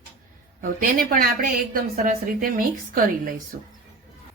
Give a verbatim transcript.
હવે તેને પણ આપણે એકદમ સરસ રીતે મિક્સ કરી લઈશું।